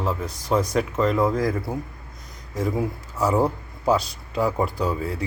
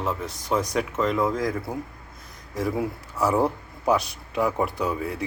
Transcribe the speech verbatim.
হবে ছয় set coil হবে এরকম এরকম আরও পাঁচটা করতে হবে। এদিকে